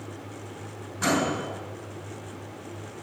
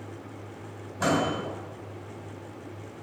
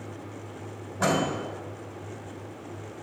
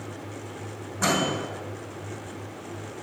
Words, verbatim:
(no speech)